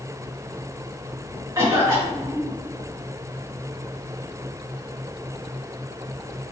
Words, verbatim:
(no speech)